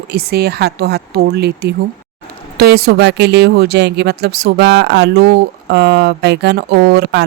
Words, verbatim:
इसे हाथों हाथ तोड़ लेती हूँ। तो ये सुबह के लिए हो जाएंगे, मतलब सुबह आलू बैगन और पालक